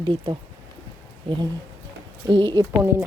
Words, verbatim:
dito. Yan. Iipunin